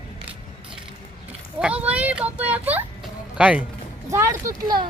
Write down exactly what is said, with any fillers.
O by बापू बापू काय झाड तुटलं